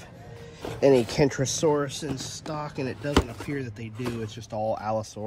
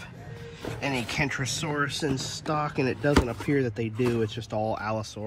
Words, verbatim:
any Kentrosaurus in stock, and it doesn't appear that they do. It's just all Allosaurus.